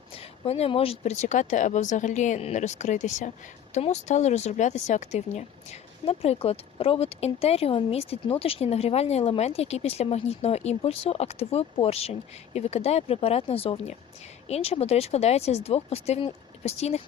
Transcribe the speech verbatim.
Вони можуть перетікати або взагалі не розкритися, тому стали розроблятися активні. Наприклад, робот Інтеріон містить внутрішній нагрівальний елемент, який після магнітного імпульсу активує поршень і викидає препарат назовні. Інша модель складається з двох постійних